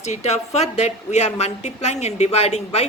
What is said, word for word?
theta. For that we are multiplying and dividing by